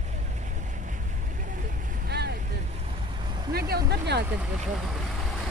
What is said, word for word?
मैं क्या उधर जाकर